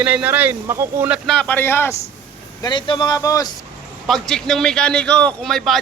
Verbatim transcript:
Inay na rin, makukunat na parehas. Ganito mga boss, pag check ng mekaniko kung may budget